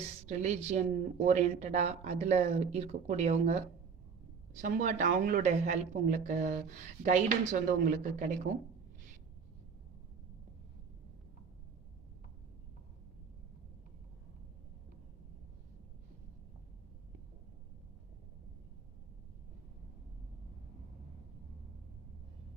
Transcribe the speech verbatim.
Religion ஓரியன்டாக அதில் இருக்கக்கூடியவங்க சம்வாட் அவங்களோட ஹெல்ப் உங்களுக்கு கைடன்ஸ் வந்து உங்களுக்கு கிடைக்கும்.